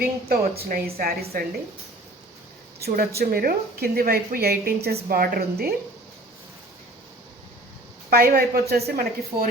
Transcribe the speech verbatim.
తో వచ్చిన ఈ శారీస్ అండి. చూడొచ్చు మీరు, కింది వైపు ఎయిట్ ఇంచెస్ బార్డర్ ఉంది, పై వైపు వచ్చేసి మనకి ఫోర్